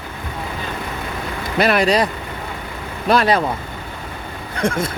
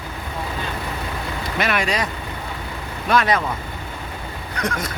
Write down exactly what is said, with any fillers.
แม่หน่อยเด้นอนแล้วบ่